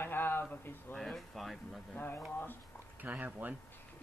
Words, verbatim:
I have a piece of leather. I have five leather. I lost. Can I have one?